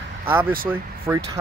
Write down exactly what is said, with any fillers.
Obviously, free time.